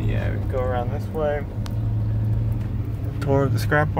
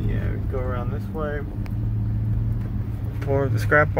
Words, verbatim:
Yeah, we can go around this way toward the scrap